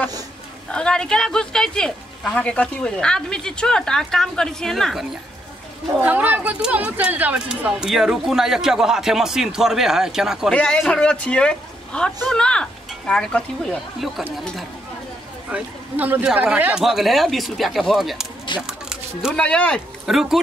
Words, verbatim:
गाड़ी केला घुस गई छी कहां के कथि होय आदमी छी छोट आ काम करै छी ना हमरो एगो दू हम चल जाबै छी सब ये रुकू ना एक गो हाथ है मशीन थोड़बे है केना करे ए एक घर छिए हटू ना आगे कथि होय लो कनिया इधर हमरो दे भ गेल है बीस रुपया के भ गेल दू ना ये रुकू